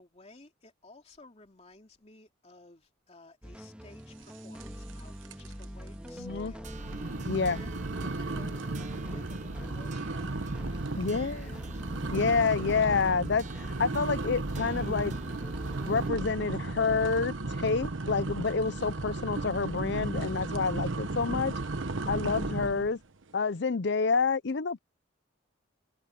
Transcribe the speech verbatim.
A way, it also reminds me of uh, a stage performance, which is the way to mm-hmm. Yeah. Yeah. Yeah, yeah. That's. I felt like it kind of like represented her take, like, but it was so personal to her brand, and that's why I liked it so much. I loved hers. Uh, Zendaya, even though